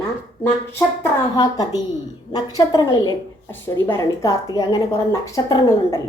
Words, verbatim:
നക്ഷത്രാഹ കതി, നക്ഷത്രങ്ങളിലെ അശ്വതി ഭരണി കാർത്തിക അങ്ങനെ കുറേ നക്ഷത്രങ്ങളുണ്ടല്ലോ.